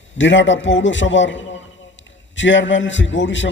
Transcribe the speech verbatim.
দিনহাটা পৌরসভার চেয়ারম্যান শ্রী গৌরী